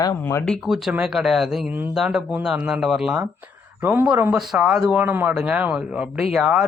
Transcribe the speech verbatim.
மடி கூச்சமே கிடையாது. இந்தாண்ட பூந்து அந்தாண்ட வரலாம். ரொம்ப ரொம்ப சாதுவான மாடுங்க. அப்படியே யார்